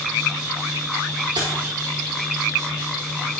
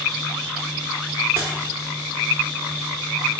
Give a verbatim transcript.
(no speech)